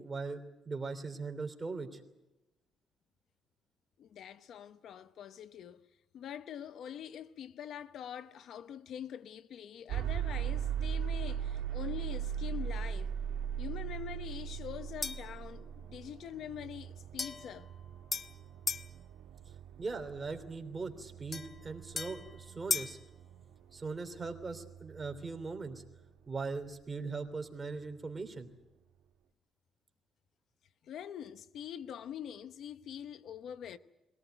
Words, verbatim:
while devices handle storage. That sounds pro- positive, but uh, only if people are taught how to think deeply. Otherwise, they may only skim life. Human memory shows up down, digital memory speeds up. Yeah, life need both speed and slow, slowness. Slowness help us a few moments, while speed help us manage information. When speed dominates, we feel overwhelmed.